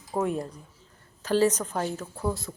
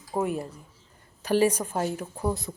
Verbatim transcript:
ਕੋਈ ਆ ਜੀ। ਥੱਲੇ ਸਫਾਈ ਰੱਖੋ।